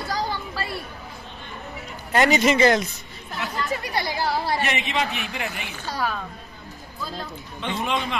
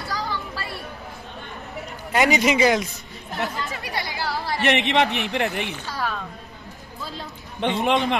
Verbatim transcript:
Anything else भी चलेगा। यही की बात यहीं पे रह जाएगी। हाँ बोलो बस व्लॉग में।